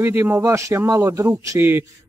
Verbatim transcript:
Vidimo, vaš je malo drugčiji,